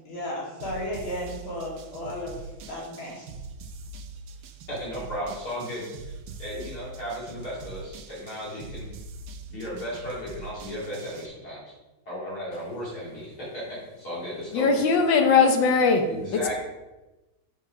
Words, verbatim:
Yeah, sorry again for all of that mess. No problem. It's all good. And, you know, tablets are the best of us. Technology can be your best friend, but it can also be your best enemy sometimes. Or rather, our worst enemy. It's all good. It's You're human, Rosemary. Exactly. It's